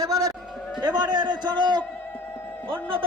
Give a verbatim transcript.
এবারে এবারের জনক অন্যতম